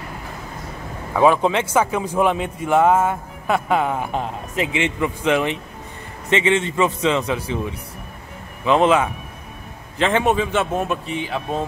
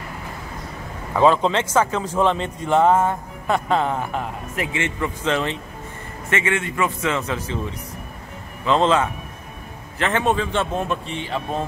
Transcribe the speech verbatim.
Agora, como é que sacamos esse rolamento de lá? Segredo de profissão, hein? Segredo de profissão, senhoras e senhores. Vamos lá. Já removemos a bomba aqui, a bomba